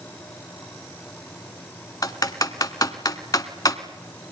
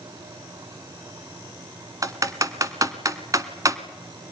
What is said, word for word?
(no speech)